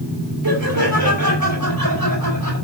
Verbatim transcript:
(no speech)